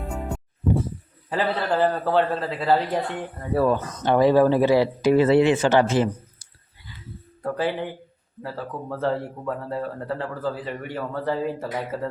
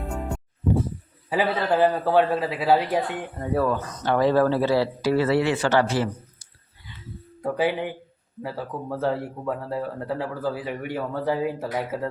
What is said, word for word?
Hello મિત્રો, તમે અમે કવર પકડે ઘરે આવી ગયા છીએ અને જુઓ આ વૈભવને ઘરે ટીવી જોઈએ છે છોટા ભીમ. તો કંઈ નહીં, મેં તો ખૂબ મજા આવી, ખૂબ આનંદ આવ્યો. અને તમને પણ તો વિડીયોમાં મજા આવી હોય ને તો લાઈક કરી